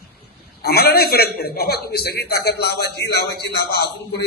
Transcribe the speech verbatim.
आम्हाला नाही फरक पडत. बाबा तुम्ही सगळी ताकद लावा, जी लावायची लावा, अजून कोणी